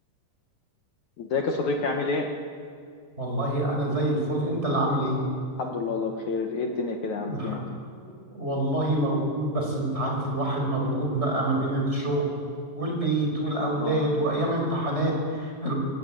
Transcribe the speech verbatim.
ازيك يا صديقي عامل ايه؟ والله انا زي الفل، انت اللي عامل ايه؟ الحمد لله والله بخير، ايه الدنيا كده يا عم الح- فينك؟ والله موجود، بس انت عارف الواحد مضغوط بقى ما بين الشغل والبيت والاولاد وايام امتحانات.